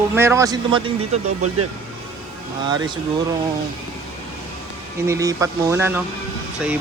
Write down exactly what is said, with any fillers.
Meron kasi dumating dito, double deck. Maaari siguro inilipat muna, no, sa